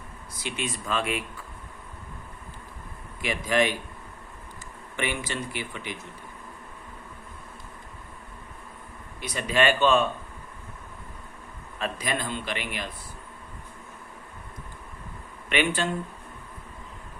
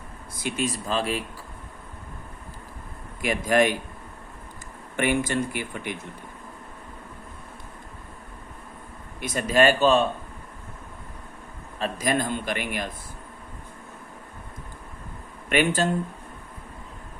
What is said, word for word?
क्षितिज भाग एक के अध्याय प्रेमचंद के फटे जूते। इस अध्याय का अध्ययन हम करेंगे आज। प्रेमचंद